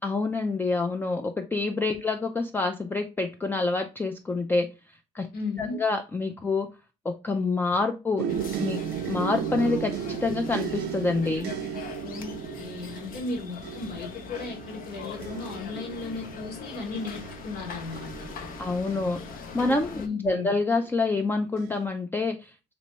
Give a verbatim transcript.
అవునండి. అవును. ఒక టీ బ్రేక్‌లాగా ఒక శ్వాస బ్రేక్ పెట్టుకొని అలవాటు చేసుకుంటే, హుహు. ఖచ్చితంగా మీకు ఒక మార్పు మీ మార్పనేది ఖచ్చితంగా కనిపిస్తదండి. ఓకే. అంటే మీరు మొత్తం బయట కూడా ఎక్కడికి వెళ్ళకుండా ఆన్‌లైన్‌లోనే చూసి ఇవన్నీ నేర్చుకున్నారనమాట. అవును. మనం హుహు. జనరల్‌గా అసల ఏమనుకుంటామంటే